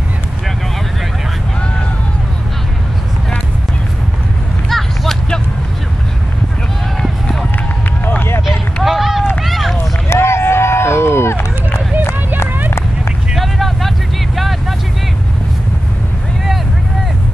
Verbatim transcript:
Yeah, no, I was right there. What? Yep. Yep. Oh, yeah, baby. Oh, oh no. Yeah. Oh. Here we go. Red, yeah, red. Set it up. Not too deep, guys. Not too deep.